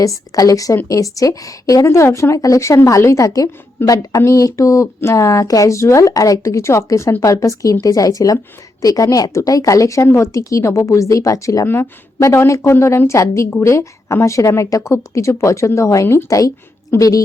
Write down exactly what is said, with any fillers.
Collection এসছে। এখানে তো সবসময় কালেকশন ভালোই থাকে, বাট আমি একটু ক্যাজুয়াল আর একটু কিছু অকেশন পারপাস কিনতে চাইছিলাম। তো এখানে এতটাই কালেকশন ভর্তি, কী নেবো বুঝতেই পারছিলাম না। বাট অনেকক্ষণ ধরে আমি চারদিক ঘুরে আমার সেরকম একটা খুব কিছু পছন্দ হয়নি, তাই বেরিয়ে